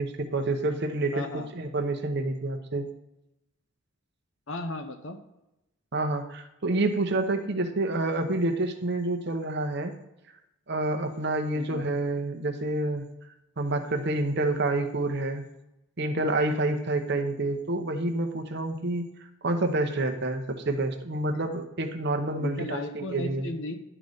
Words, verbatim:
इसके प्रोसेसर से हाँ रिलेटेड हाँ कुछ इंफॉर्मेशन लेनी थी आपसे। हाँ हाँ बताओ। हाँ हाँ। तो ये पूछ रहा था कि जैसे अ, अभी लेटेस्ट में जो चल रहा है अ, अपना ये जो हम्म। है, जैसे हम बात करते हैं इंटेल का आई कोर है, इंटेल आई फाइव था एक टाइम पे, तो वही मैं पूछ रहा हूँ कि कौन सा बेस्ट रहता है, सबसे बेस्ट मतलब एक नॉर्मल इंटेल आई मल्टीटास्किंग कोर के आई लिए। फाइव नहीं,